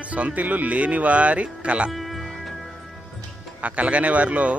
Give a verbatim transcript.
సొంత ఇల్లు లేని వారి కళ. ఆ కలగనే వారిలో